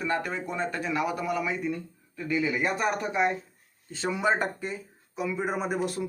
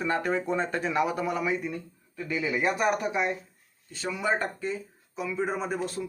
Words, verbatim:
तर नातेवाईक कोण आहेत त्याचे नावं तर मला माहिती नाही, ते दिलेलं आहे. याचा अर्थ काय की शंभर टक्के कम्प्युटरमध्ये बसून